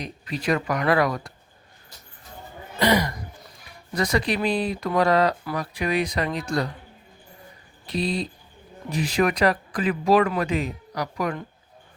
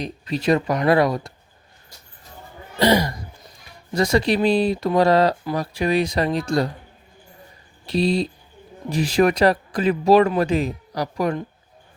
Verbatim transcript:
Feature पाहणार आहोत. जसं की मी तुम्हाला मागच्या वेळी सांगितलं की झिशोच्या क्लिपबोर्डमध्ये आपण